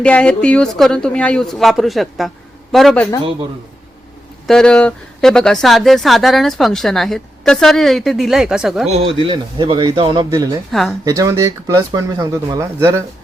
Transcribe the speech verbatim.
आहे ती यूज करून तुम्ही हा यूज वापरू शकता, बरोबर ना? हो बरोबर. तर हे बघा साधे साधारणच फंक्शन आहेत. तर सर इथे दिलंय का सगळं? हो हो दिलंय ना. हे बघा इथं ऑन ऑफ दिलेलं आहे. ह्याच्यामध्ये एक प्लस पॉईंट मी सांगतो तुम्हाला, जर